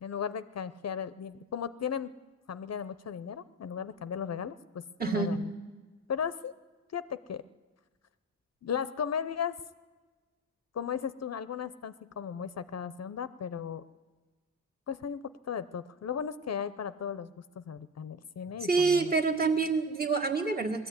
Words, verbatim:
En lugar de canjear el din- como tienen familia de mucho dinero, en lugar de cambiar los regalos, pues me dan. Pero sí, fíjate que las comedias, como dices tú, algunas están así como muy sacadas de onda, pero pues hay un poquito de todo. Lo bueno es que hay para todos los gustos ahorita en el cine y Sí, también. pero también digo, a mí de verdad